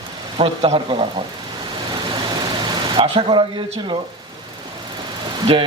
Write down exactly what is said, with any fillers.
প্রত্যাহার করা হয়। আশা করা গিয়েছিল যে